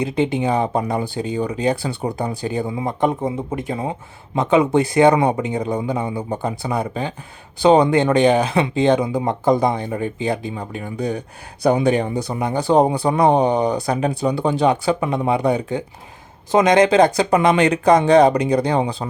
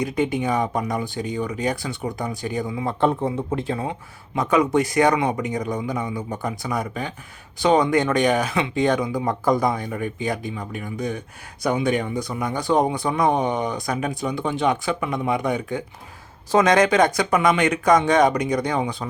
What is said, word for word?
இரிட்டேட்டிங்காக பண்ணாலும் சரி, ஒரு ரியாக்ஷன்ஸ் கொடுத்தாலும் சரி, அது வந்து மக்களுக்கு வந்து பிடிக்கணும், மக்களுக்கு போய் சேரணும் அப்படிங்கிறதுல வந்து நான் வந்து ரொம்ப கன்சர்னாக இருப்பேன். ஸோ வந்து என்னுடைய பிஆர் வந்து மக்கள் தான் என்னுடைய பிஆர் டீம் அப்படின்னு வந்து சௌந்தர்யா வந்து சொன்னாங்க. ஸோ அவங்க சொன்ன சென்டென்ஸில் வந்து கொஞ்சம் அக்செப்ட் பண்ணது மாதிரி தான் இருக்குது. ஸோ நிறைய பேர் அக்செப்ட் பண்ணாமல் இருக்காங்க அப்படிங்கிறதையும் அவங்க சொன்னாங்க.